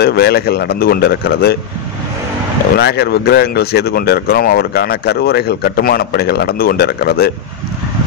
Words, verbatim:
வேலைகள் நடந்து கொண்டிருக்கிறது. விநாயகர் விக்கிரகங்கள் செய்து கொண்டிருக்கிறோம். அவருக்கான கருவறைகள் கட்டுமான பணிகள் நடந்து கொண்டிருக்கிறது.